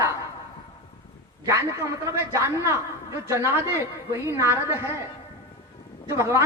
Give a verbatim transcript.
ज्ञान का मतलब है जानना, जो जना दे वही नारद है, जो भगवान